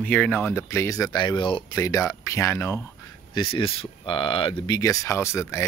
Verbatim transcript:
I'm here now on the place that I will play the piano. This is uh, the biggest house that I